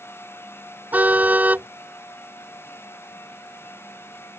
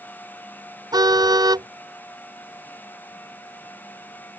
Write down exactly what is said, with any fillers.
(no speech)